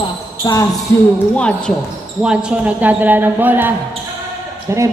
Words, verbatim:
Pass to Juancho. Juancho nagdadala ng bola.